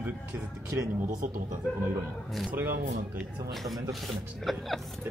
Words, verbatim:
削って綺麗に戻そうと思ったんですよ、この色に、うん、それがもうなんかいつもまた面倒くさくなっちゃって